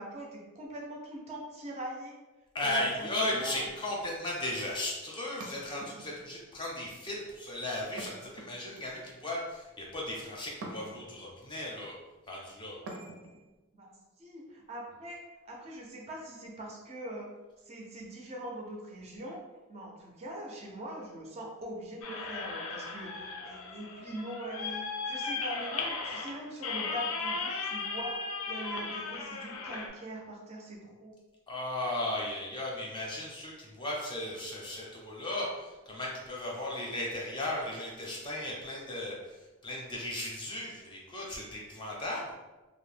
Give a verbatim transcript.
Ta peau était complètement tout le temps tiraillée. Aïe, aïe, c'est complètement désastreux. Vous êtes rendu, vous êtes obligé de prendre des fils pour se laver. Ça veut dire qu'imagine, il y en a qui boivent, il n'y a pas des Français qui boivent l'eau du robinet, là, rendu là. Bah si. Après, après, je sais pas si c'est parce que euh, c'est c'est différent dans d'autres régions, mais en tout cas, chez moi, je me sens obligée de le faire euh, parce que euh, et puis bon, allez, je sais pas, mais même, tu sais, même sur les dates de douche, tu vois, il y a une- c'est du calcaire par terre, c'est trop. Aïe, aïe, aïe, mais imagine ceux qui boivent ce- ce- cette eau-là, comment ils peuvent avoir les l'intérieur, les intestins pleins de, plein de résidus. Écoute, c'est épouvantable.